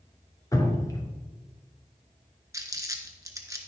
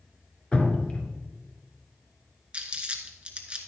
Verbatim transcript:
(no speech)